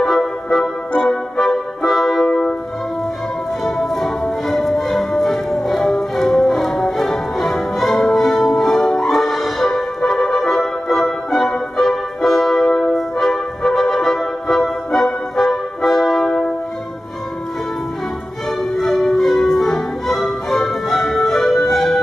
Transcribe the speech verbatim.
(no speech)